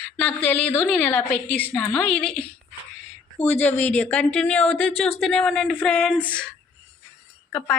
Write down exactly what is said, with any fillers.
నాకు తెలీదు, నేను ఎలా పెట్టిస్తున్నాను. ఇది పూజ వీడియో కంటిన్యూ అవుతుంది, చూస్తూనే ఉండండి ఫ్రెండ్స్.